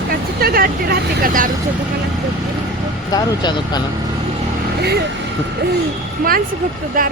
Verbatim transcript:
तिथं गर्दी राहते का दारूच्या दुकानात? दारूच्या दुकानात माणसं फक्त दारू